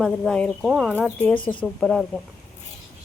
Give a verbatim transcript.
மாதிரி தான் இருக்கும். ஆனால் டேஸ்ட்டு சூப்பராக இருக்கும்.